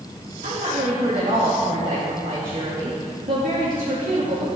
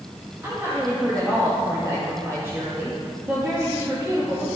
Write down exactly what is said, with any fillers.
I'm not really proof at all, stormed Ike, replied cheerily, though very disreputable